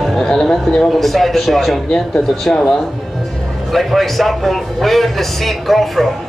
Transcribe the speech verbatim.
Elementy nie mogą być przyciągnięte do ciała. Like for example, where the seed come from.